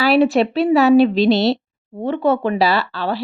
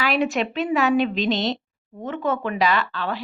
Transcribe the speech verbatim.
ఆయన చెప్పిన దాన్ని విని ఊరుకోకుండా అవహే